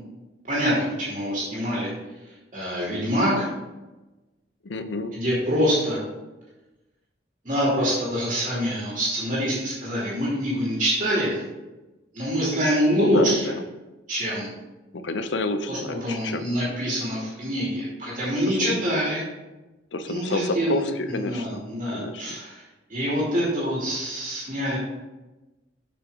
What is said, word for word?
Понятно, почему вы снимали, э, "Ведьмак", Мгм. где просто напросто даже сами вот сценаристы сказали: "Мы книгу не читали, но мы знаем Ну да. лучше, чем Ну, конечно, они лучше то, что знают, ч чем там написано в книге". Хотя мы то, не что читали. то, что Ну, написал где Сапковский, конечно, да, да. конечно. И вот это вот с сняли